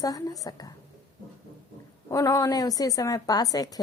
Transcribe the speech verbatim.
सह न सका। उन्होंने उसी समय पासे